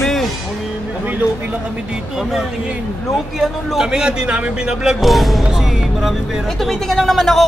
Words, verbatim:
Kami low-key lang kami dito, natingin. Low-key, anong low-key? Kami nga, di namin binablog ko. Kasi maraming pera to. Eh, tumitingin lang naman ako